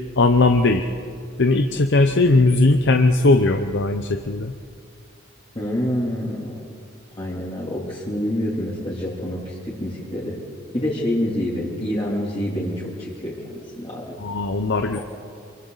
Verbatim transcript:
anlam değil. Beni ilk çeken şey müziğin kendisi oluyor burada aynı şekilde. Hmm. Aynen abi, o kısmını bilmiyordum mesela, Japon akustik müzikleri. Bir de şey müziği, benim İran müziği beni çok çekiyor kendisinde abi. Aa, onlar